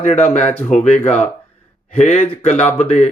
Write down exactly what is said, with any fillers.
ਜਿਹੜਾ ਮੈਚ ਹੋਵੇਗਾ ਹੇਜ ਕਲੱਬ ਦੇ